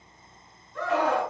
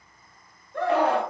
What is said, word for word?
(no speech)